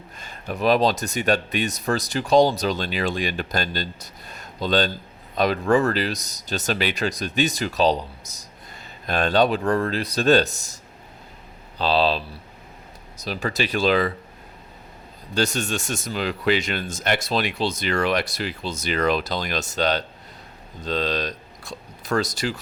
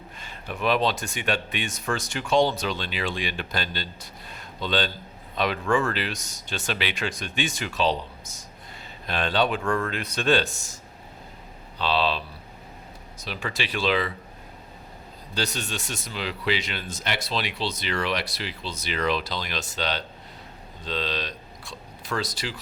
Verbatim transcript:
If I want to see that these first two columns are linearly independent, well then I would row reduce just a matrix with these two columns. And that would row reduce to this. Um, so in particular, this is the system of equations x one equals zero, x two equals zero, telling us that the first two